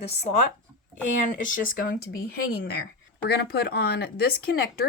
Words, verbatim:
this slot, and it's just going to be hanging there. We're going to put on this connector.